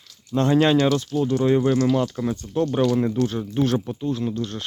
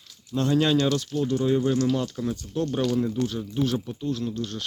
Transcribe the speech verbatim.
Наганяння розплоду ройовими матками – це добре, вони дуже, дуже потужно, дуже